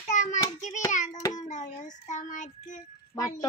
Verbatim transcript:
ഉസ്താമാർക്ക് പിരാന്തൊന്നും ഉണ്ടാവില്ല. ഉസ്താമാർക്ക്